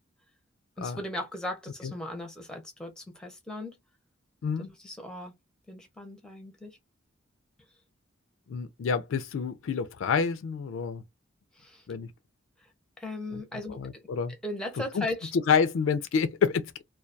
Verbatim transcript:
Und es Ah, wurde mir auch gesagt, dass das okay. noch mal anders ist als dort zum Festland. Da Mhm. dachte ich so: „Oh, wie entspannt eigentlich.“ Hm, ja, bist du viel auf Reisen oder wenn ich Ähm, also, in oder in letzter versuchst du Zeit zu reisen, wenn's geht wenn's geht?